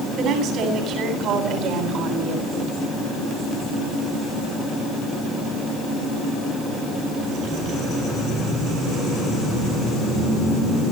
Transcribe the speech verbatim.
The next day, the curate called again on Ulysses.